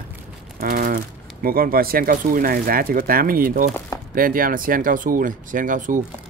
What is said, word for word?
à, một con vòi sen cao su này giá chỉ có tám mươi nghìn thôi. Lên cho em là sen cao su này, sen cao su